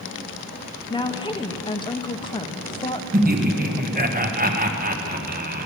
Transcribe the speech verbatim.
Now Kenny and Uncle Clem start...